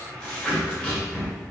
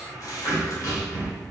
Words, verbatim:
(no speech)